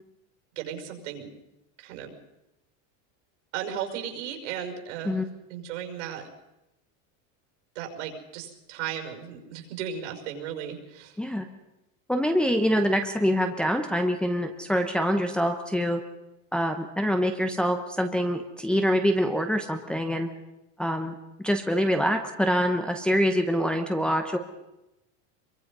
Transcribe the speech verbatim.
getting something kind of unhealthy to eat and, uh, Mhm. enjoying that that, like, just time of doing nothing, really. Yeah. Well, maybe, you know, the next time you have downtime, you can sort of challenge yourself to, um, I don't know, make yourself something to eat or maybe even order something and um, just really relax. Put on a series you've been wanting to watch